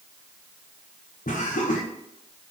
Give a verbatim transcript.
(no speech)